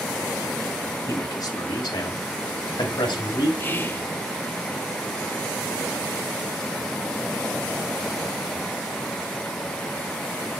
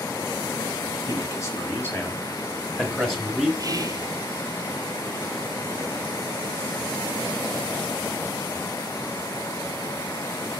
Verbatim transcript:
This Marie's hand. I press V.